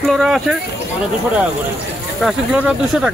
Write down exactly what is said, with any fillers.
Flora আছে দুশো টাকা করে, ক্লাসিক ফ্লোরা দুশো টাকা।